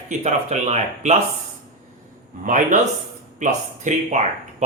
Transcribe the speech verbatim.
की तरफ चलना है, plus minus plus three part